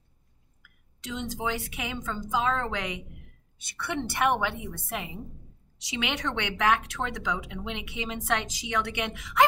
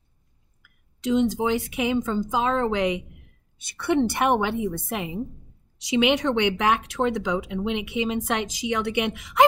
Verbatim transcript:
Doone's voice came from far away. She couldn't tell what he was saying. She made her way back toward the boat, and when it came in sight, she yelled again, "I